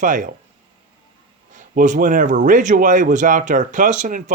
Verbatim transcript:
fail was whenever Ridgeway was out there cussing and